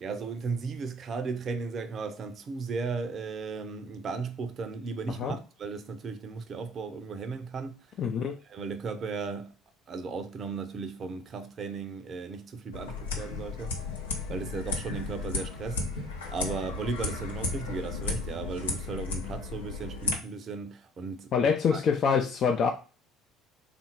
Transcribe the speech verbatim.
ja, so intensives Cardio-Training, sag ich mal, was dann zu sehr ähm, beansprucht, dann lieber nicht Aha. macht, weil das natürlich den Muskelaufbau auch irgendwo hemmen kann. Mhm. Äh, weil der Körper ja, also ausgenommen natürlich vom Krafttraining, äh, nicht zu viel beansprucht werden sollte, weil das ja doch schon den Körper sehr stresst. Aber Volleyball ist ja genau das Richtige, da hast du recht, ja, weil du bist halt auf dem Platz so ein bisschen, spielst ein bisschen und Verletzungsgefahr ist zwar da,